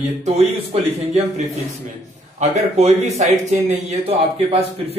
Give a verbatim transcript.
ये तो ही उसको लिखेंगे हम प्रीफिक्स में। अगर कोई भी साइड चेन नहीं है तो आपके पास प्रीफिक्स